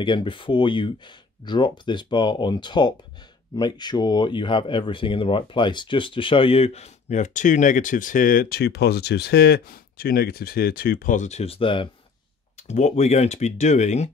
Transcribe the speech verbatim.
Again, before you drop this bar on top, make sure you have everything in the right place. Just to show you, we have two negatives here, two positives here, two negatives here, two positives there. What we're going to be doing